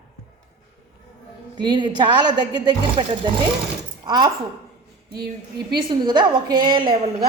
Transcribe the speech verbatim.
clean చాలా దగ్గర దగ్గర పెట్టద్దండి, హాఫ్ ఈ ఈ పీస్ ఉంది కదా ఒకే లెవెల్గా